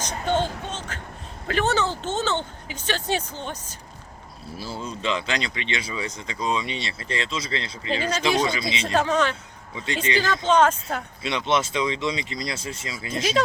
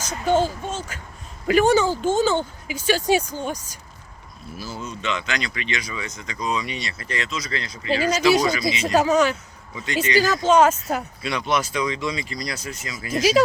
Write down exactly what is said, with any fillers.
Шагал волк, плюнул, дунул, и все снеслось. Ну да, Таня придерживается такого мнения, хотя я тоже, конечно, придерживаюсь того же мнения. Вот эти из пенопласта. Пенопластовые домики меня совсем, конечно.